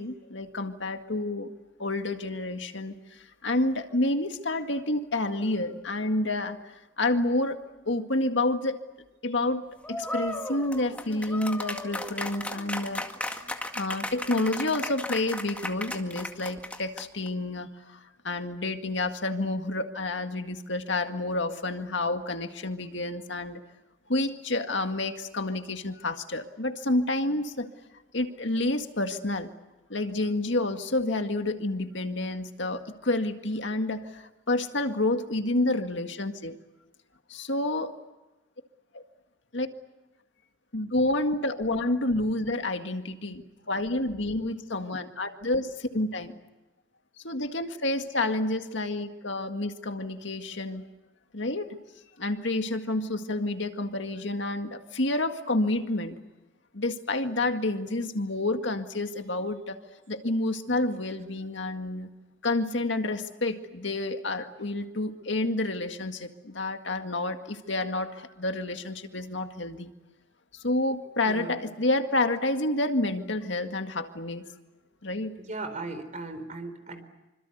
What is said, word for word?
like compared to older generation, and many start dating earlier and uh, are more open about the about expressing their feeling, their preference, and uh, uh, technology also play a big role in this, like texting uh, and dating apps are more, as we discussed, are more often how connection begins, and which uh, makes communication faster. But sometimes it less personal. Like Gen Z also valued independence, the equality, and personal growth within the relationship. So, like don't want to lose their identity while being with someone at the same time. So they can face challenges like uh, miscommunication, right? And pressure from social media comparison and fear of commitment. Despite that, Denzi is more conscious about uh, the emotional well-being and consent and respect. They are will to end the relationship that are not, if they are not, the relationship is not healthy. So prioritize, they are prioritizing their mental health and happiness, right? Yeah, I and and and